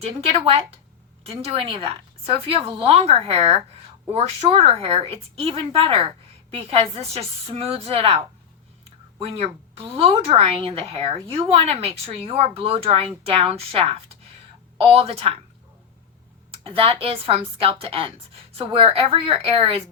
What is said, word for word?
Didn't get it wet, didn't do any of that. So if you have longer hair or shorter hair, it's even better because this just smooths it out. When you're blow drying the hair, you want to make sure you are blow drying down shaft all the time. That is from scalp to ends. So wherever your hair is